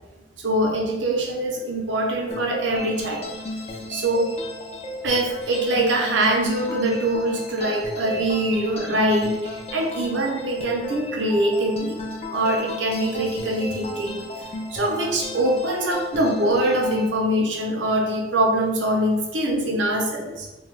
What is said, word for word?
So education is important for every child. So if it like a hands you to the tools to like a read or write, and even we can think creatively, or it can be critically thinking, so which opens up the world of information or the problem solving skills in ourselves.